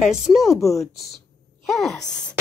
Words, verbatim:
Or snow boots. Yes.